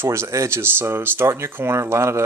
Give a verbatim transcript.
towards the edges. So start in your corner, line it up.